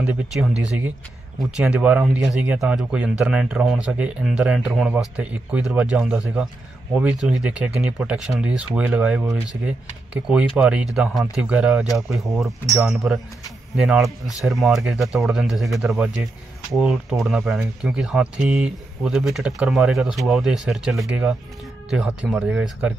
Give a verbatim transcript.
ਦੇ ਵਿੱਚ ਹੀ ਹੁੰਦੀ ਸੀਗੀ। ਉੱਚੀਆਂ ਦੀਵਾਰਾਂ ਹੁੰਦੀਆਂ ਸੀਗੀਆਂ ਤਾਂ ਜੋ ਕੋਈ ਅੰਦਰ ਨਾ ਐਂਟਰ ਹੋ ਸਕੇ। ਅੰਦਰ ਐਂਟਰ ਹੋਣ ਵਾਸਤੇ ਇੱਕੋ ਹੀ ਦਰਵਾਜ਼ਾ ਹੁੰਦਾ ਸੀਗਾ। ਉਹ ਵੀ ਤੁਸੀਂ ਦੇਖਿਆ ਕਿੰਨੀ ਪ੍ਰੋਟੈਕਸ਼ਨ ਹੁੰਦੀ ਸੀ, ਸੂਏ ਲਗਾਏ ਹੋਏ ਸੀਗੇ ਕਿ ਕੋਈ ਭਾਰੀ ਜਿੱਦਾਂ ਹਾਥੀ ਵਗੈਰਾ ਜਾਂ ਕੋਈ ਹੋਰ ਜਾਨਵਰ ਦੇ ਨਾਲ ਸਿਰ ਮਾਰ ਕੇ ਜਿੱਦਾਂ ਤੋੜ ਦਿੰਦੇ ਸੀਗੇ ਦਰਵਾਜ਼ੇ, ਉਹ ਤੋੜਨਾ ਪੈਣਗੇ ਕਿਉਂਕਿ ਹਾਥੀ ਉਹਦੇ ਵਿੱਚ ਟੱਕਰ ਮਾਰੇਗਾ ਤਾਂ ਸੂਆ ਉਹਦੇ ਸਿਰ 'ਚ ਲੱਗੇਗਾ ਅਤੇ ਹਾਥੀ ਮਰ ਜਾਏਗਾ। ਇਸ ਕਰਕੇ